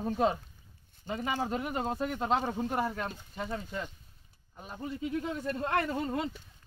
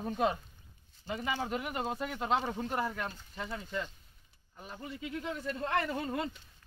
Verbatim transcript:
phone কর না কিন্তু আমার ধরে না তো কথা কি তোর বাপরে ফোন কর আর কাম শেষ আমি শেষ আল্লাহ বলি কি কি করেছে আই না হুন হুন